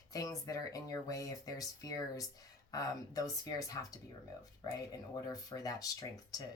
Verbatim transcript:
things that are in your way, if there's fears, um, those fears have to be removed, right? In order for that strength to,